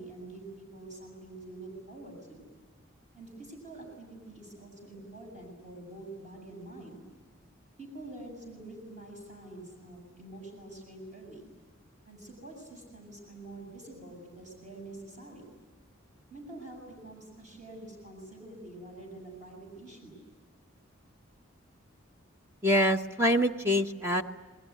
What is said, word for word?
and give people something to look forward to. And physical activity is also important for both body and mind. People learn to recognize signs of emotional strain early, and support systems are more visible because they're necessary. Mental health becomes a shared responsibility rather than a private issue. Yes, climate change adds